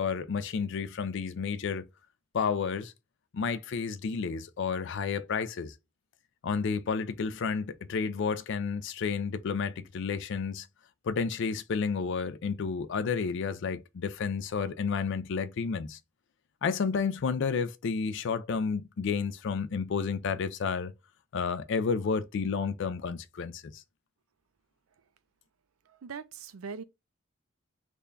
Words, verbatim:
or machinery from these major powers might face delays or higher prices. On the political front, trade wars can strain diplomatic relations, potentially spilling over into other areas like defense or environmental agreements. I sometimes wonder if the short term gains from imposing tariffs are uh, ever worth the long term consequences. That's very